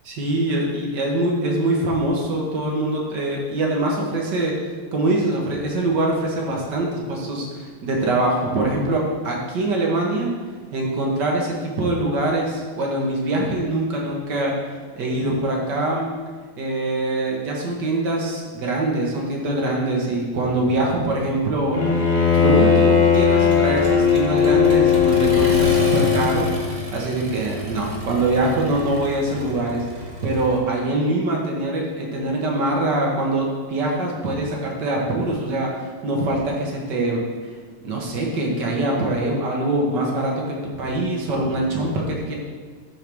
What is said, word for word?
Sí, y es muy, es muy famoso, todo el mundo, eh, y además ofrece, como dices, ofre- ese lugar ofrece bastantes puestos de trabajo. Por ejemplo, aquí en Alemania, encontrar ese tipo de lugares, bueno, en mis viajes nunca, nunca he ido por acá. Eh, ya son tiendas grandes, son tiendas grandes, y cuando viajo, por ejemplo, lo último que quiero es entrar a esas tiendas grandes en donde todo está súper caro, así de que no, cuando viajo no, no voy a esos lugares. Pero ahí en Lima, tener, eh, tener gamarra cuando viajas puede sacarte de apuros, o sea, no falta que se te, no sé, que, que haya por ahí algo más barato que en tu país o alguna chompa que, que